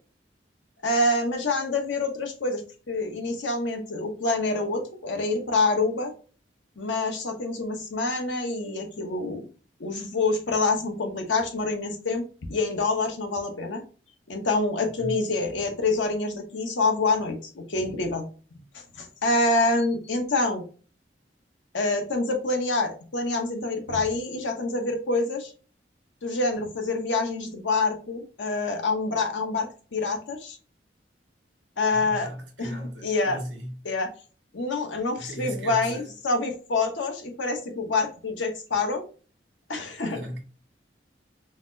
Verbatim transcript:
Ah, mas já ando a ver outras coisas, porque inicialmente o plano era outro, era ir para Aruba, mas só temos uma semana e aquilo, os voos para lá são complicados, demoram imenso tempo e em dólares não vale a pena. Então a Tunísia é três horinhas daqui, só há voo à noite, o que é incrível. Uh, então, uh, estamos a planear, planeámos então ir para aí e já estamos a ver coisas do género, fazer viagens de barco, uh, há, um há um barco de piratas. Uh, barco de piratas, yeah, assim. yeah. Não, não percebi bem, só vi fotos e parece tipo o barco do Jack Sparrow.